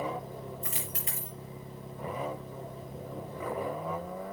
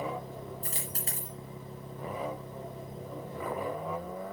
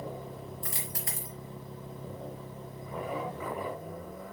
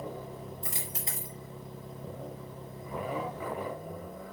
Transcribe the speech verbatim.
(no speech)